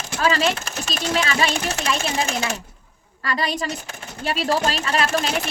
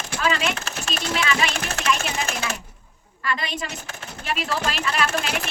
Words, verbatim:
और हमें स्टिचिंग में आधा इंच सिलाई के अंदर लेना है। आधा इंच हम इस या फिर दो पॉइंट, अगर आप लोग मैंने